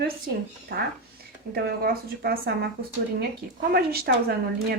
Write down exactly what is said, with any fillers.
assim, tá? Então, eu gosto de passar uma costurinha aqui. Como a gente tá usando linha